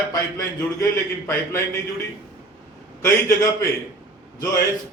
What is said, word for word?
Pipeline जुड़ गई लेकिन पाइपलाइन नहीं जुड़ी। कई जगह पे जो